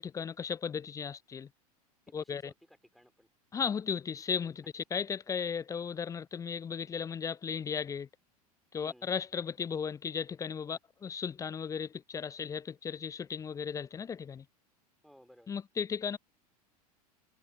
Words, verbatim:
ठिकाणं कशा पद्धतीची असतील ती तशीच वगैरे. होती का ठिकाणं पण? हां, होती, होती. सेम होती तशी. काय त्यात काय आहे, आता उदाहरणार्थ मी एक बघितलेलं म्हणजे आपलं इंडिया गेट किंवा हं. राष्ट्रपती भवन, की ज्या ठिकाणी बाबा अ, सुलतान वगैरे पिक्चर असेल, ह्या पिक्चरची शूटिंग वगैरे झाली होती ना त्या ठिकाणी. हो, बरोबर. मग ते ठिकाणं